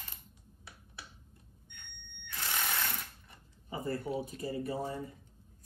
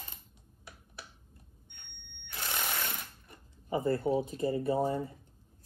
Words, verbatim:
how they hold to get it going.